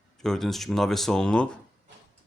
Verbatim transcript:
Gördüyünüz kimi naviasiya olunub.